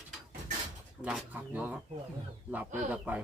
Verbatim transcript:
ดังขับเนาะหลับไปจะไป